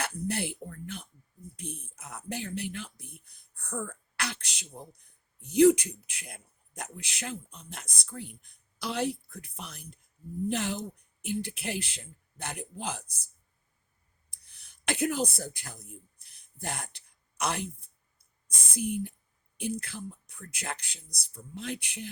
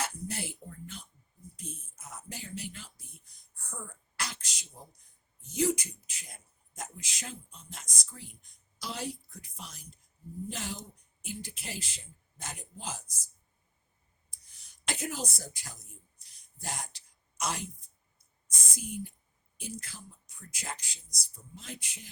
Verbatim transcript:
that may or not be, uh, may or may not be her actual YouTube channel that was shown on that screen. I could find no indication that it was. I can also tell you that I've seen income projections for my channel